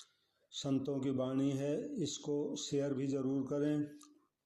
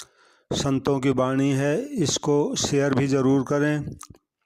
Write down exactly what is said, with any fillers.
संतों की वाणी है, इसको शेयर भी ज़रूर करें।